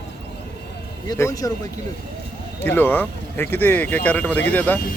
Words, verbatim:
हे दोनशे रुपये किलो किलो. हा हे किती कॅरेट मध्ये किती येतात?